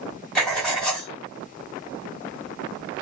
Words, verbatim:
(no speech)